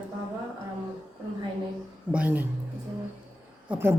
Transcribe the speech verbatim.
বাবা আর আমার কোনো ভাই নেই। ভাই নেই। আপনার